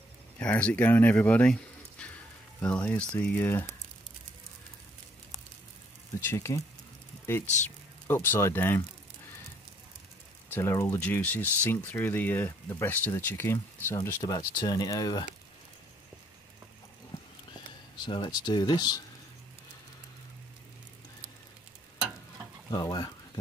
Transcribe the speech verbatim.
How's it going, everybody? Well, here's the uh, the chicken. It's upside down. To let all the juices sink through the uh, the breast of the chicken. So I'm just about to turn it over. So let's do this. Oh wow!